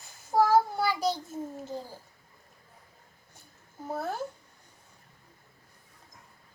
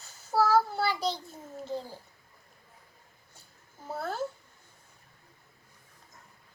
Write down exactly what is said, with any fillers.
Form मध्ये घेऊन गेले. मग